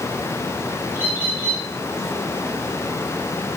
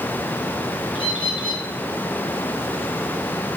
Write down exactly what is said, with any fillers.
(no speech)